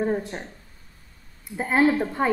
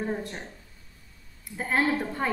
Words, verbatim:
literature. The end of the pipe